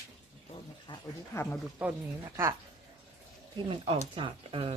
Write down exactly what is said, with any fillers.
ต้นนะคะวันนี้พามาดูต้นนี้นะคะที่มันออกจากเอ่อ